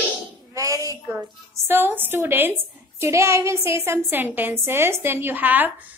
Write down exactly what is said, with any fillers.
Very good. So students, today I will say some sentences. Then you have